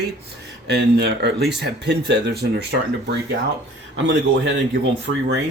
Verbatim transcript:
and uh, or at least have pin feathers and they're starting to break out, I'm going to go ahead and give them free rein.